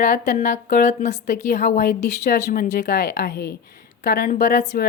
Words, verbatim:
वेळा त्यांना कळत नसतं की हा व्हाईट डिस्चार्ज म्हणजे काय आहे, कारण बऱ्याच वेळा